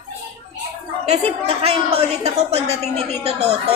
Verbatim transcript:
Kasi kakain pa ulit ako pagdating ni Tito Toto.